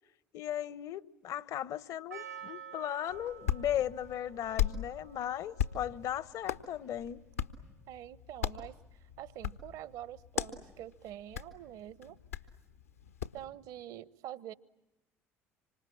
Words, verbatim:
E aí acaba sendo um, um plano B, na verdade, né? Mas pode dar certo também. É, então, mas assim, por agora os planos que eu tenho mesmo são de fazer